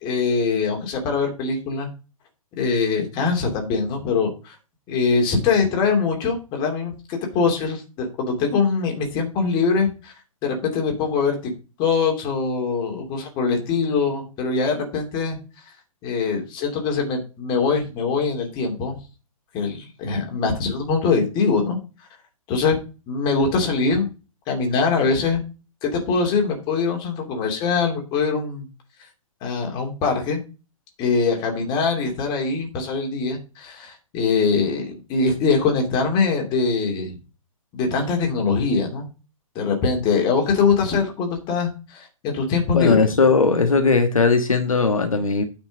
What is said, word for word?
eh, aunque sea para ver películas, eh, cansa también, ¿no? Pero eh, sí te distrae mucho, ¿verdad? A mí, ¿qué te puedo decir? De- Cuando tengo mi- mis tiempos libres, de repente me pongo a ver TikToks o, o cosas por el estilo, pero ya de repente eh, siento que se me, me voy, me voy en el tiempo, que el- es hasta cierto punto adictivo, ¿no? Entonces, me gusta salir, caminar, a veces, ¿qué te puedo decir? Me puedo ir a un centro comercial, me puedo ir a un, a, a un parque, eh, a caminar y estar ahí, pasar el día, eh, y, y desconectarme de, de tanta tecnología, ¿no? De repente, ¿a vos qué te gusta hacer cuando estás en tus tiempos Bueno, libres? eso, eso que estabas diciendo a mí